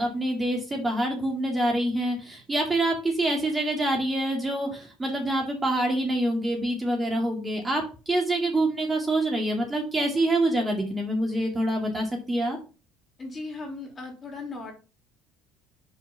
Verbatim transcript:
अपने देश से बाहर घूमने जा रही हैं, या फिर आप किसी ऐसी जगह जा रही हैं जो मतलब जहाँ पे पहाड़ ही नहीं होंगे, बीच वगैरह होंगे? आप किस जगह घूमने का सोच रही हैं? मतलब कैसी है वो जगह दिखने में? मुझे थोड़ा बता सकती हैं आप? जी, हम अ, थोड़ा नॉर्थ